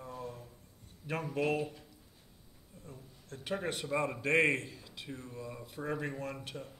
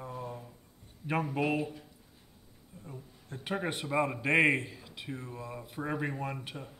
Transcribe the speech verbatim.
uh, young bull. It took us about a day to uh, for everyone to